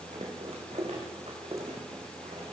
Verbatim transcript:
(no speech)